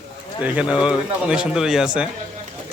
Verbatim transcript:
তো এখানেও অনেক সুন্দর ইয়ে আছে